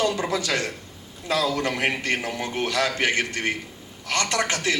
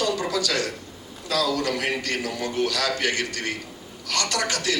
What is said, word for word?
ಒಂದು ಪ್ರಪಂಚ ಇದೆ, ನಾವು ನಮ್ಮ ಹೆಂಡತಿ ನಮ್ಮ ಮಗು ಹ್ಯಾಪಿ ಆಗಿರ್ತೀವಿ, ಆ ಥರ ಕಥೆ